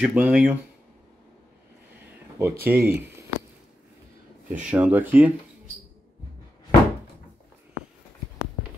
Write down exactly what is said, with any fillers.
de banho. Ok. Fechando aqui.